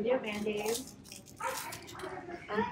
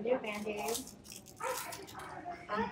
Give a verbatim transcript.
Dear Mandy.